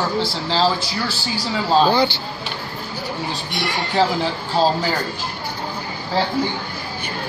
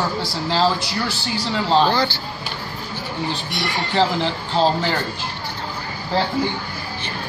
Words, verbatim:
purpose, and now it's your season in life. What? In this beautiful covenant called marriage. Bethany,